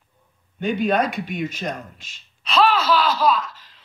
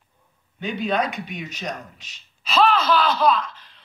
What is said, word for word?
Maybe I could be your challenge. Ha ha ha!